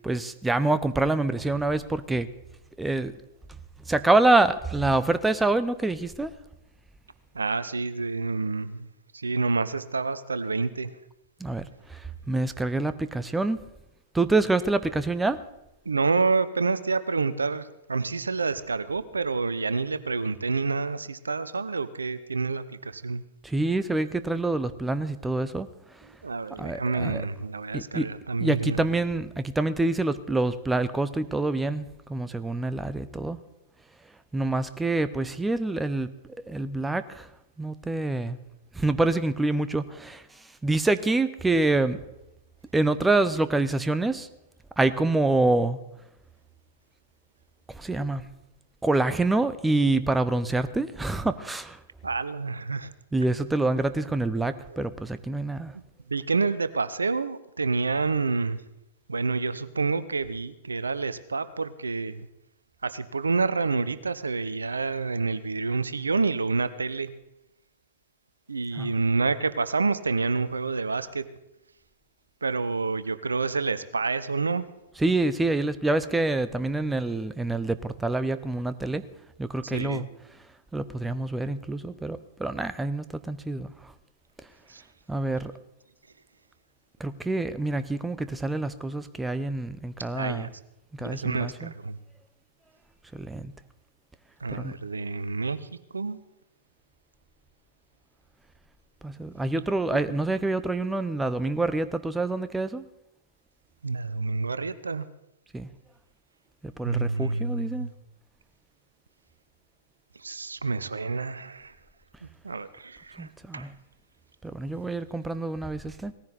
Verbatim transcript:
pues ya me voy a comprar la membresía una vez porque eh, se acaba la, la oferta esa hoy, ¿no? ¿Qué dijiste? Ah, sí, sí, sí, nomás estaba hasta el veinte. A ver, me descargué la aplicación. ¿Tú te descargaste la aplicación ya? No, apenas te iba a preguntar. A mí sí se la descargó, pero ya ni le pregunté ni nada. ¿Sí está suave o qué tiene la aplicación? Sí, se ve que trae lo de los planes y todo eso. A ver, a ver, a ver. La voy a descargar y, también. Y aquí también, aquí también te dice los, los, el costo y todo bien, como según el área y todo. Nomás que, pues sí, el, el, el Black no te... no parece que incluye mucho. Dice aquí que en otras localizaciones hay como... ¿cómo se llama? Colágeno y para broncearte. Y eso te lo dan gratis con el Black, pero pues aquí no hay nada. Vi que en el de paseo tenían... bueno, yo supongo que vi que era el spa porque así por una ranurita se veía en el vidrio un sillón y luego una tele. Y ah. una vez que pasamos tenían un juego de básquet. Pero yo creo que es el spa eso, ¿no? Sí, sí, ahí les, ya ves que también en el, en el de Portal había como una tele. Yo creo que sí, ahí lo, lo podríamos ver incluso, pero, pero nada, ahí no está tan chido. A ver, creo que, mira, aquí como que te salen las cosas que hay en, en cada, ah, en cada gimnasio. Excelente. Pero, de México... Hay otro, hay, no sabía que había otro, hay uno en la Domingo Arrieta, ¿tú sabes dónde queda eso? ¿La Domingo Arrieta? Sí. ¿Por el refugio, dice? Me suena. A ver. ¿Quién sabe? Pero bueno, yo voy a ir comprando de una vez este.